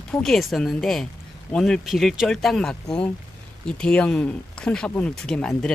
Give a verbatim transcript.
포기했었는데 오늘 비를 쫄딱 맞고 이 대형 큰 화분을 두 개 만들었어요.